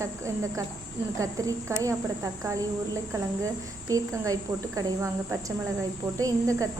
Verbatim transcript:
தக் இந்த கத் கத்திரிக்காய், அப்புறம் தக்காளி, உருளைக்கிழங்கு, பீர்க்கங்காய் போட்டு கடைவாங்க, பச்சை மிளகாய் போட்டு. இந்த கத்திரி